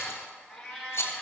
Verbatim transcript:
(no speech)